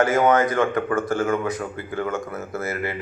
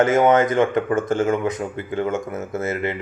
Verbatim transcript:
താൽക്കാലികമായ ചില ഒറ്റപ്പെടുത്തലുകളും വിഷമിപ്പിക്കലുകളൊക്കെ നിങ്ങൾക്ക് നേരിടേണ്ടി